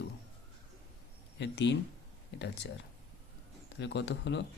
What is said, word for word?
এটা তিন, এটা চার, তাহলে কত হলো